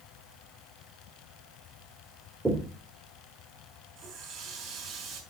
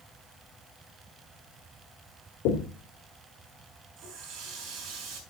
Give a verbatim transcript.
(no speech)